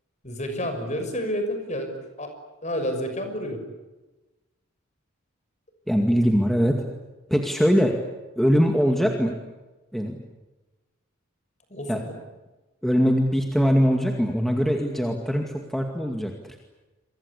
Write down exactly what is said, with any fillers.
Zeka ileri seviyede. Yani a- hala zeka duruyor. Yani bilgim var, evet. Peki şöyle, ölüm olacak mı benim? Ya Olsun. ölme gibi bir ihtimalim olacak mı? Ona göre cevaplarım çok farklı olacaktır.